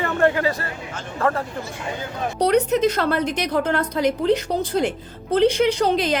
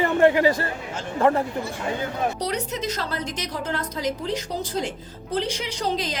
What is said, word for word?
আমরা এখানে এসে ধর্ণা দিতে বসি। পরিস্থিতি সামাল দিতে ঘটনাস্থলে পুলিশ পৌঁছলে পুলিশের সঙ্গে